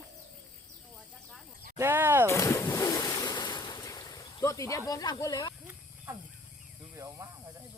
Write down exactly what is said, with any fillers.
เร็วตัวตีเดียวพร้อมสามคนเลยวะ